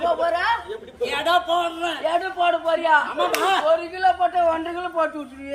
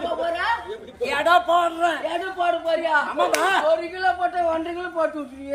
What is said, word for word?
எடை போடுறேன். எடை போட போறியா? ஒரு கிலோ போட்ட ஒன்றரை கிலோ போட்டு விட்டுருவியா?